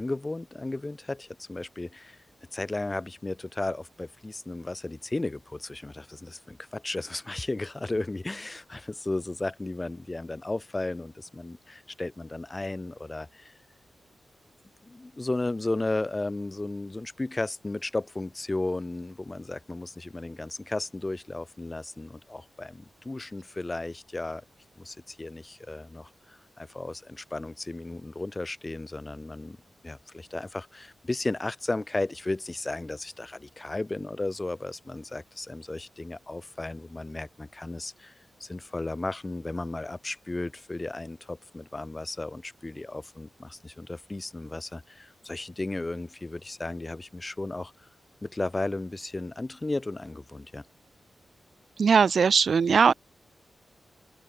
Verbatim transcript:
angewohnt angewöhnt hat. Ich hatte zum Beispiel 'ne Zeit lang habe ich mir total oft bei fließendem Wasser die Zähne geputzt, wo ich mir gedacht: „Was ist 'n das für 'n Quatsch? Also, was mache ich hier grade irgendwie?“ Alles so so Sachen, die man die einem dann auffallen und das man stellt man dann ein oder so 'ne so 'ne ähm, so 'n so 'n Spülkasten mit Stoppfunktion, wo man sagt, man muss nicht immer den ganzen Kasten durchlaufen lassen und auch beim Duschen vielleicht, ja, ich muss jetzt hier nicht, äh, noch einfach aus Entspannung zehn Minuten drunter stehen, sondern man ja, vielleicht da einfach 'n bisschen Achtsamkeit. Ich will jetzt nicht sagen, dass ich da radikal bin oder so, aber dass man sagt, dass einem solche Dinge auffallen, wo man merkt, man kann es sinnvoller machen, wenn man mal abspült, füll dir einen Topf mit warmem Wasser und spül die auf und mach's nicht unter fließendem Wasser. Solche Dinge irgendwie, würde ich sagen, die habe ich mir schon auch mittlerweile 'n bisschen antrainiert und angewohnt, ja. Ja, sehr schön. Ja